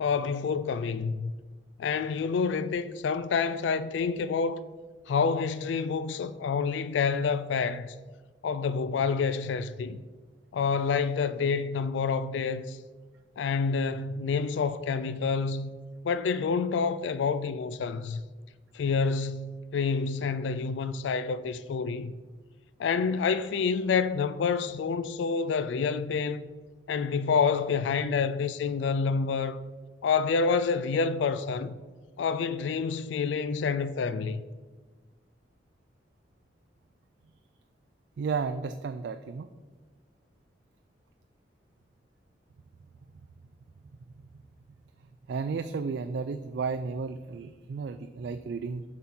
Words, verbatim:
uh, before coming. And you know, Ritik, sometimes I think about how history books only tell the facts of the Bhopal guest tragedy, uh, like the date, number of deaths, and uh, names of chemicals, but they don't talk about emotions, fears, dreams, and the human side of the story. And I feel that numbers don't show the real pain, and because behind every single number, uh, there was a real person uh, with dreams, feelings, and a family. Yeah, I understand that, you know. And yes, Ravi, and that is why I never, uh, you know, like reading